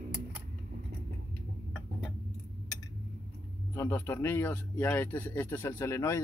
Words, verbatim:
Son dos tornillos. Ya este, este es el solenoide.